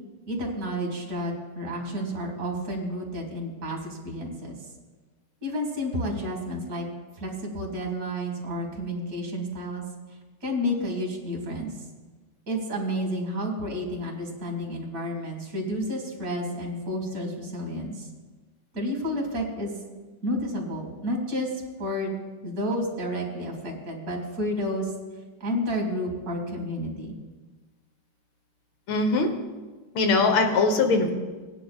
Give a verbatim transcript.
It acknowledged that our actions are often rooted in past experiences. Even simple adjustments like flexible deadlines or communication styles can make a huge difference. It's amazing how creating understanding environments reduces stress and fosters resilience. The ripple effect is noticeable, not just for those directly affected, but for those entire group or community. Mm-hmm. You know, I've also been